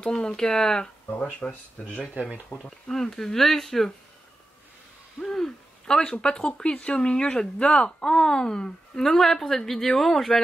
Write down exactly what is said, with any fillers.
Tourne mon cœur. En vrai, je sais pas si t'as déjà été à métro toi. Mmh, c'est délicieux. Mmh. Ah ouais, ils sont pas trop cuits, c'est au milieu, j'adore. Oh. Donc voilà pour cette vidéo, je vais aller